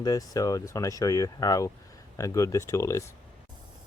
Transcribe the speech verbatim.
this, so just want to show you how uh, good this tool is.